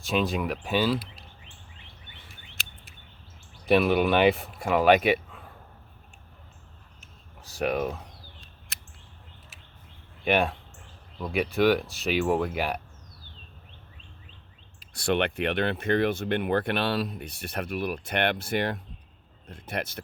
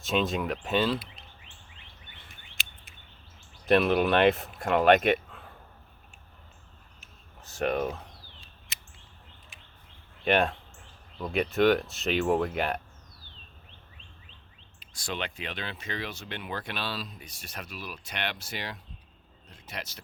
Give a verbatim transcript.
changing the pin. Thin little knife, kind of like it. So yeah, we'll get to it and show you what we got. So like the other Imperials we've been working on, these just have the little tabs here that attach the